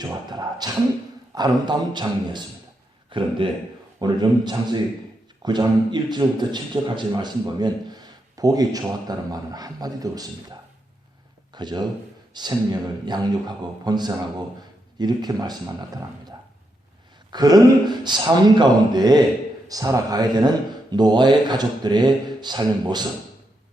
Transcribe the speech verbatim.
좋았더라. 참 아름다운 장면이었습니다. 그런데 오늘은 창세기 구 장 일 절부터 칠 절까지 말씀 보면 보기 좋았다는 말은 한마디도 없습니다. 그저 생명을 양육하고 번성하고 이렇게 말씀만 나타납니다. 그런 삶 가운데 살아가야 되는 노아의 가족들의 삶의 모습,